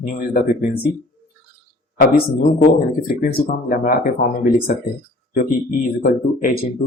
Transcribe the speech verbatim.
New is the frequency. अब इस new को यानी कि फ्रीक्वेंसी को हम लैम्ब्डा के फॉर्म में भी लिख सकते हैं, जो कि E is equal to H into